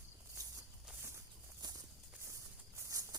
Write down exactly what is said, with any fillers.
(no speech)